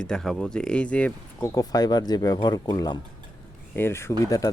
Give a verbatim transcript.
দেখাবো যে এই যে কোকো ফাইবার যে ব্যবহার করলাম এর সুবিধাটা